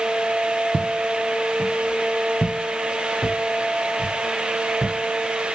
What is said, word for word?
(no speech)